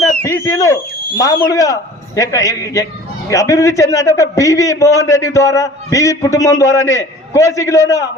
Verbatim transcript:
బీసీలు మామూలుగా అభివృద్ధి చెందినట్టు ఒక బివి మోహన్ రెడ్డి ద్వారా బివి కుటుంబం ద్వారానే కోసిగిలోన